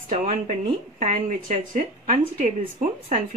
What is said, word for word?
Stove on பண்ணி pan வச்சாச்சு. அஞ்சு டேபிள் ஸ்பூன் sunflower